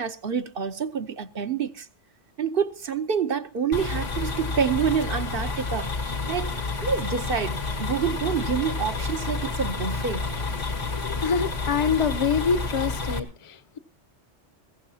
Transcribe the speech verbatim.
pancreas, or it also could be appendix, and could something that only happens to penguin in Antarctica. Like, please decide. Google, don't give me options like it's a buffet. And the way we trust it,